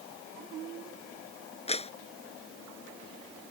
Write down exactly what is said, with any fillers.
(no speech)